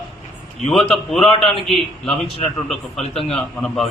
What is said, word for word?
యువత పోరాటానికి లభించినటువంటి ఒక ఫలితంగా మనం భావిస్తాం.